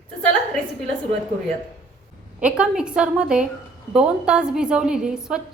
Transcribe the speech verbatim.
तर चला रेसिपीला सुरुवात करूयात। एका मिक्सरमध्ये दोन तास भिजवलेली स्वच्छ